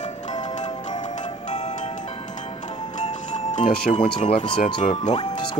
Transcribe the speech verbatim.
Yeah, shit went to the left instead to the... Nope, just go.